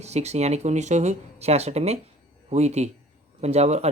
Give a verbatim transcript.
Six यानी कि उन्नीस सौ छियासठ में हुई थी। पंजाब और